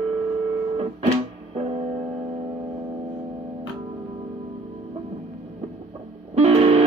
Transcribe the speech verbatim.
(no speech)